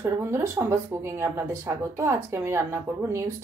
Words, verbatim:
নমস্কার বন্ধুরা, সম্বাস কুকিং এ আপনাদের স্বাগত। আজকে আমি রান্না করব নিউ